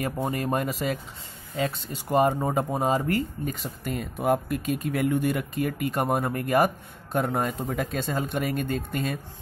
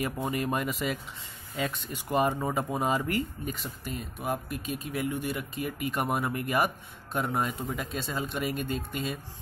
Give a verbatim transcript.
Upon ए minus x x इसको are naught upon are भी लिख सकते हैं। तो आपकी के की वैल्यू दे रखी है, टी का मान हमें ज्ञात करना है। तो बेटा कैसे हल करेंगे देखते हैं।